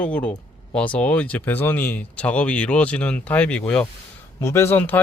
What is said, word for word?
쪽으로 와서 이제 배선이 작업이 이루어지는 타입이고요. 무배선 타입